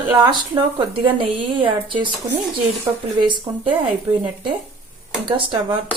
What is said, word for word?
లాస్ట్లో కొద్దిగా నెయ్యి యాడ్ చేసుకుని జీడిపప్పులు వేసుకుంటే అయిపోయినట్టే. ఇంకా స్టవ్ ఆఫ్